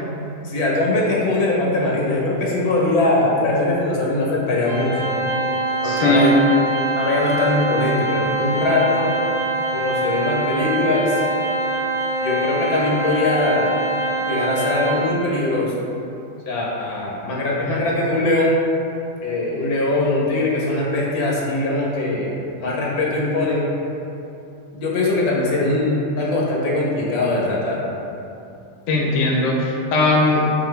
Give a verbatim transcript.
Sí, acá en Betis como tienen matemáticas, yo creo que sí podría creación y fundación no afectaría mucho, porque Sí, ahora ya no es tan imponente, pero un rato, como se ve en las películas, yo creo que también podría llegar a ser algo muy peligroso. O sea, más gra- es más grande que un león, que un león o un tigre, que son las bestias así, digamos, que más respeto imponen. Yo pienso que también sería un, algo bastante complicado de tratar. entiendo.